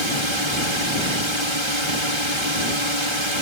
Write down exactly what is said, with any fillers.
(no speech)